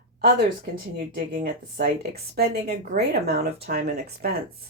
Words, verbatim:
Others continued digging at the site, expending a great amount of time and expense.